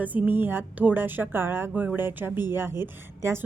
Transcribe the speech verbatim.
मी यात थोड्याशा काळा घेवड्याच्या बिया आहेत त्या